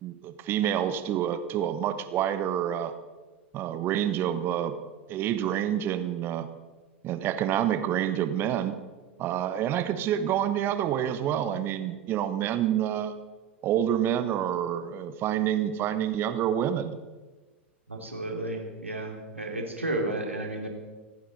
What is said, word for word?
females to a to a much wider uh, uh, range of uh, age range and uh, and economic range of men, uh, and I could see it going the other way as well. I mean, you know, men, uh, older men are finding finding younger women. Absolutely, yeah, it's true. And I mean, the